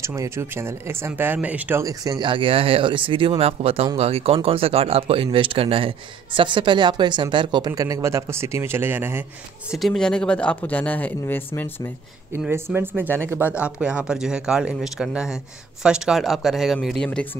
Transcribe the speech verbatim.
To my YouTube channel. X empire में stock exchange आ गया है और इस वीडियो में मैं आपको बताऊंगा कि कौन कौन सा कार्ड आपको इन्वेस्ट करना है। सबसे पहले आपको एक्स एम्पायर को ओपन करने के बाद आपको सिटी में चले जाना है। सिटी में जाने के बाद आपको जाना है इन्वेस्टमेंट्स में। इन्वेस्टमेंट्स में जाने के बाद आपको यहाँ पर जो है कार्ड इन्वेस्ट करना है। फर्स्ट कार्ड आपका रहेगा मीडियम रिस्क